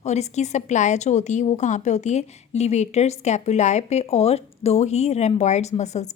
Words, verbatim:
और इसकी सप्लाई जो होती है वो कहाँ पे होती है, लीवेटर स्कैपुलाe पे और दो ही रेम्बॉइड्स मसल्स